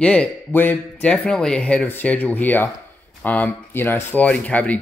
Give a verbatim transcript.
yeah, we're definitely ahead of schedule here. Um, you know, sliding cavity